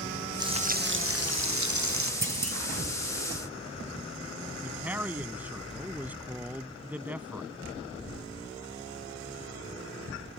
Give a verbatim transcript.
The carrying circle was called the deferent.